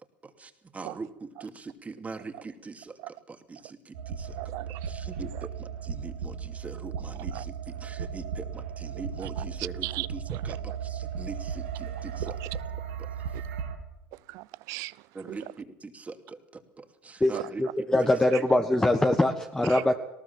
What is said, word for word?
Arukutu siki marikiti sakapa sikiti sakapa. In the mighty name of Jesus, Romani siki. In the mighty name of Jesus, Rukutu sakapa. Nisikiti sakapa. Rikiti sakapa. Rikiti sakapa.